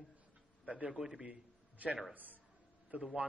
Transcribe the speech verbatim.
that they're going to be generous to the one